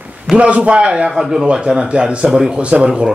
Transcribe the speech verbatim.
duna su fa ya ka jono wacana ti adi sabari sabari